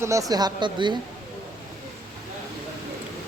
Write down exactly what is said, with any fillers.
চলে আসছে হাটটা দুই